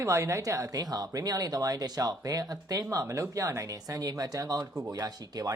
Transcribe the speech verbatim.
United အသင်းဟာ Premier League သမိုင်းတစ်လျှောက်ဘယ်အသင်းမှမလုပ်ပြနိုင်တဲ့စံချိန်မှတ်တမ်းကောင်းတစ်ခုကိုရရှိခဲ့ပါ